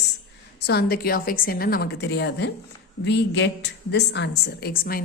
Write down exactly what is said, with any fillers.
So, அந்த Q of x என்ன நமக்கு தெரியாது. We get this answer. X minus